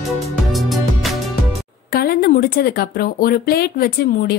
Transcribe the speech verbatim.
கலந்து முடிச்சதுக்கு அப்புறம் ஒரு பிளேட் வச்சு மூடி